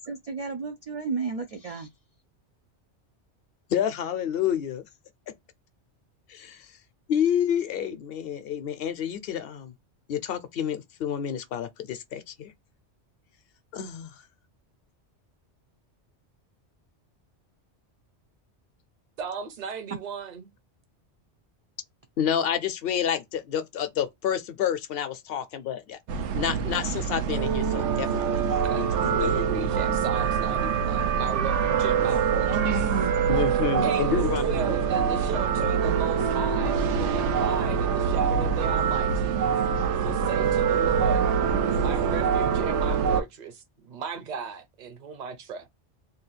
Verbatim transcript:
Sister got a book too. Amen. Look at God. Yeah, hallelujah. Amen. Amen. Andrew, you could um you talk a few minutes, few more minutes while I put this back here. Uh, Psalms ninety-one. No, I just read like the, the the first verse when I was talking, but not not since I've been in here, so definitely. Okay, let me read that Psalms ninety-one. I wrote to my voice. He who dwells in the shelter of the Most High will abide in the shadow of the Almighty. Will say to the Lord, my refuge and my fortress, my God, in whom I trust.